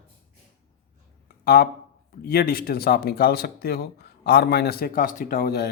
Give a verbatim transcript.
आप ये डिस्टेंस आप निकाल सकते हो, are minus A cos theta हो जाएगा।